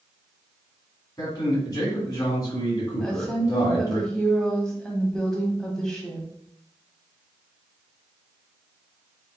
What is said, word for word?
Captain Jacob John Tweed Cooper Ascending died of the during. Heroes and the Building of the Ship.